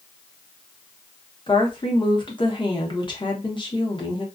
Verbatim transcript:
Garth removed the hand which had been shielding his